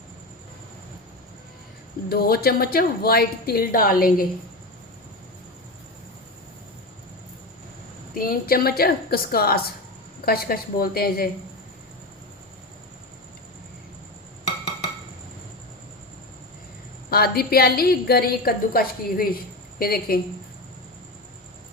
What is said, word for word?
दो चम्मच वाइट तिल डाल लेंगे, तीन चम्मच खसखस खसखस बोलते हैं इसे, आधी प्याली गरी कद्दूकस की हुई, ये देखें।